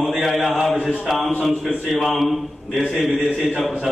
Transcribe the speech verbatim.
महोदयायाः विशिष्टां संस्कृतसेवां देशे विदेशे च